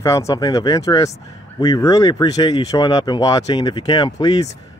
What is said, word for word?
found something of interest. We really appreciate you showing up and watching. If you can, please